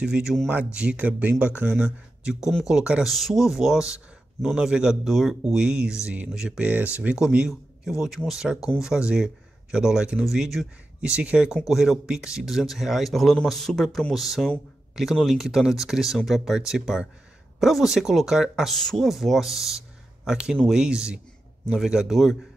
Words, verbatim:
Esse vídeo uma dica bem bacana de como colocar a sua voz no navegador Waze, no G P S. Vem comigo que eu vou te mostrar como fazer. Já dá o like no vídeo e se quer concorrer ao Pix de duzentos reais, tá rolando uma super promoção. Clica no link que está na descrição para participar. Para você colocar a sua voz aqui no Waze, no navegador,